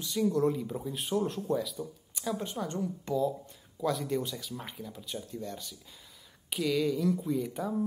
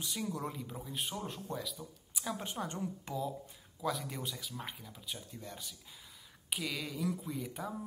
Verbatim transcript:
singolo libro, quindi solo su questo, è un personaggio un po' quasi Deus ex machina per certi versi, che inquieta,